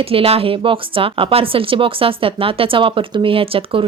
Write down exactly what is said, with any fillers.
घेतलेला आहे बॉक्सचा, पार्सलचे बॉक्स असतात ना त्याचा वापर तुम्ही ह्याच्यात करू